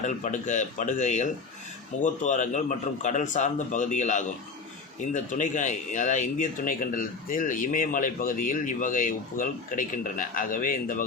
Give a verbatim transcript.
கடல் படுகை படுகைகள், முகத்துவாரங்கள் மற்றும் கடல் சார்ந்த பகுதிகளாகும். இந்த துணை அதாவது இந்திய துணைக்கண்டத்தில் இமயமலை பகுதியில் இவ்வகை உப்புகள் கிடைக்கின்றன. ஆகவே இந்த